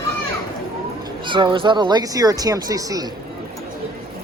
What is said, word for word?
So is that a Legacy or a T M C C?